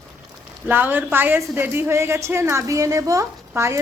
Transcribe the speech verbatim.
লাউয়ের পায়েস রেডি হয়ে গেছে, নামিয়ে নেব। পায়েস